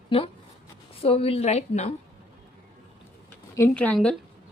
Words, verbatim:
No? So we'll write now in triangle